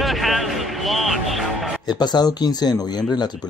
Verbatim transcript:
El pasado quince de noviembre, la tripulación